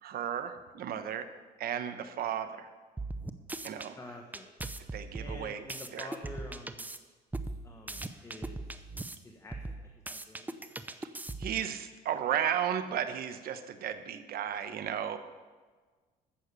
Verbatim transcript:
Her, the mother, and the father, you know, uh, they give and, away and the their... father um, um, is, is absent, like he's not doing it. He's around, but he's just a deadbeat guy, you know.